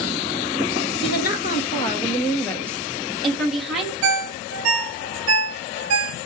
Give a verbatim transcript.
He had not gone far when the moon rose, and from behind